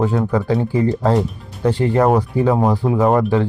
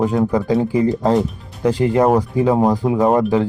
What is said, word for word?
उपोषणकर्त्यांनी केली आहे, तसेच या वस्तीला महसूल गावात दर्जा